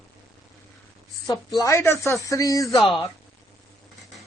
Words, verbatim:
Supplied accessories are